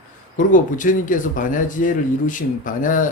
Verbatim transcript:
그리고 부처님께서 반야지혜를 이루신 반야